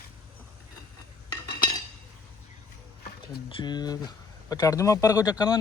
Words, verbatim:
ਚੱਜ ਚੜ ਜਾਵਾਂ ਉੱਪਰ, ਕੋਈ ਚੱਕਰ ਨਾ।